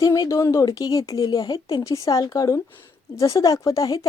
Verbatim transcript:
ती मी दोन दोडकी घेतलेली आहेत, त्यांची साल काढून जसं दाखवत आहे